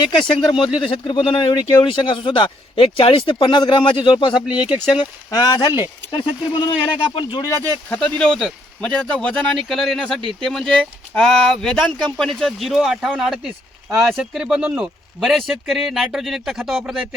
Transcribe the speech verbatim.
एकच शेंग जर मोजली तर शेतकरी बंधूंना एवढी केवढी शेंग असू सुद्धा एक चाळीस ते पन्नास ग्रामाची जवळपास आपली एक एक शेंग झाले. तर शेतकरी बंधूंना याला आपण जोडीला जे खतं दिलं होतं म्हणजे त्याचं वजन आणि कलर येण्यासाठी ते म्हणजे वेदांत कंपनीचं झिरो अठ्ठावन्न अडतीस. शेतकरी बंधूंनो बरेच शेतकरी नायट्रोजन युक्त खतं वापरत आहेत.